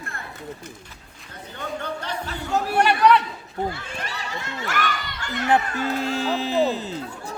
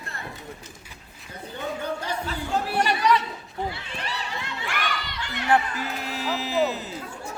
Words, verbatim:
Boom. Ingat di.